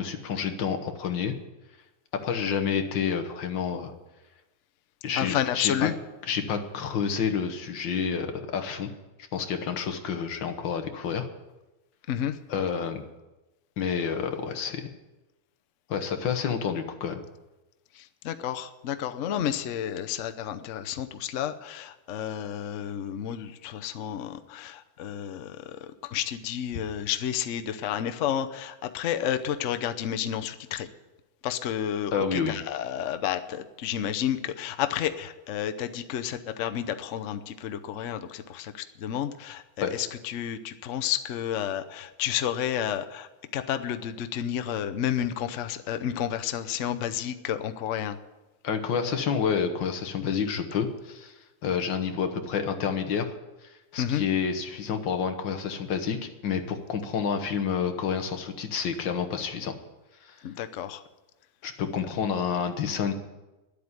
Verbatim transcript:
me suis plongé dedans en premier. Après, j'ai jamais été euh, vraiment. euh, Un J'ai fan j'ai pas, absolu. j'ai pas creusé le sujet euh, à fond. Je pense qu'il y a plein de choses que j'ai encore à découvrir. Mhm. Euh, mais euh, ouais, c'est. Ouais, ça fait assez longtemps du coup quand même. D'accord, d'accord. Non, non, mais c'est, ça a l'air intéressant tout cela. Euh, moi, de toute façon, euh, comme je t'ai dit, euh, je vais essayer de faire un effort, hein. Après, euh, toi, tu regardes, imaginons sous-titré. Parce que, Euh, oui, ok, oui. t'as- bah, t'as- j'imagine que. Après, tu as dit que ça t'a permis d'apprendre un petit peu le coréen, donc c'est pour ça que je te demande. euh, Ouais. Est-ce que tu, tu penses que euh, tu serais euh, capable de, de tenir euh, même une converse- euh, une conversation basique en coréen? Euh, conversation, ouais, conversation basique, je peux. Euh, j'ai un niveau à peu près intermédiaire, ce qui Mhm. est suffisant pour avoir une conversation basique, mais pour comprendre un film euh, coréen sans sous-titres, c'est clairement pas suffisant. D'accord. Je peux comprendre un dessin